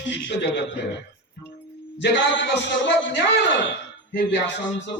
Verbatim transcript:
इतकं जगत आहे. जगातलं सर्व ज्ञान हे व्यासांचं